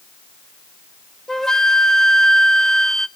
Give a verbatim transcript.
(no speech)